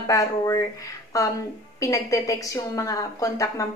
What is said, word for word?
Paror, um, pinagte-text yung mga contact number